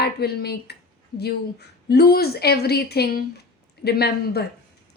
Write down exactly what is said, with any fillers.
that will make you lose everything. Remember,